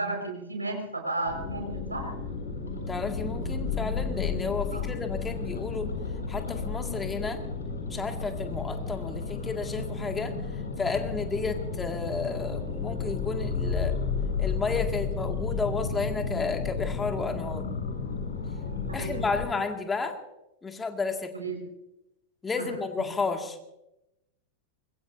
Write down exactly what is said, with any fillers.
في ناس فبقى ممكن صح؟ تعرفي ممكن فعلا، لان هو في كذا مكان بيقولوا حتى في مصر هنا، مش عارفه في المقطم ولا فين كده، شافوا حاجه فقالوا ان ديت آه، ممكن يكون ال- الميه كانت موجوده وواصله هنا ك- كبحار وانهار. اخر ايوه. معلومه عندي بقى، مش هقدر اسيبها، قولي لي. لازم ما نروحهاش.